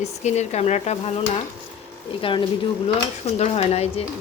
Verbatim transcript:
স্ক্রিনের ক্যামেরাটা ভালো না, এই কারণে ভিডিওগুলো সুন্দর হয় না। এই যে